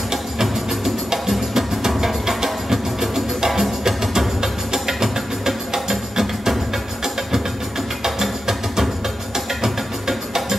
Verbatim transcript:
(no speech)